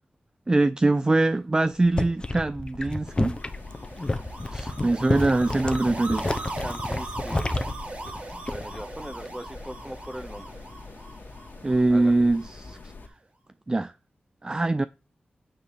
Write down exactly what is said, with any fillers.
Eh, ¿quién fue Vasily Kandinsky? Uf, me suena ese nombre, pero Kandinsky. Bueno, yo voy a poner algo así por, como por el nombre. Hágale. es... Ya. Ay, no.